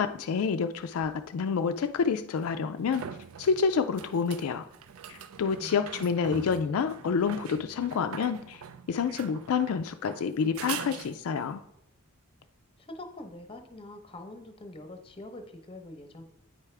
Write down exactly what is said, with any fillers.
재해 이력 조사 같은 항목을 체크리스트로 활용하면 실질적으로 도움이 돼요. 또 지역 주민의 의견이나 언론 보도도 참고하면 예상치 못한 변수까지 미리 파악할 수 있어요. 수도권 외곽이나 강원도 등 여러 지역을 비교해 볼 예정.